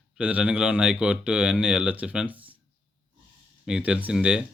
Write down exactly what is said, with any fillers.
Friends రన్నింగ్లో ఉన్న high court అన్నీ వెళ్ళొచ్చు ఫ్రెండ్స్, మీకు తెలిసిందే.